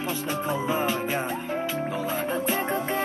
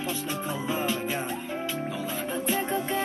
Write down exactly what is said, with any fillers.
Poczta kowaga.